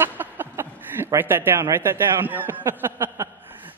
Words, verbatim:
Write that down, write that down. Yep.